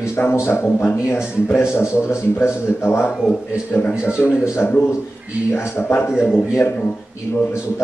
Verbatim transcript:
Estamos a compañías, empresas, otras empresas de tabaco, este, organizaciones de salud y hasta parte del gobierno, y los resultados